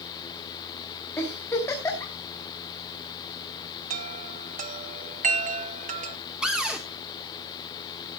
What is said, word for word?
(no speech)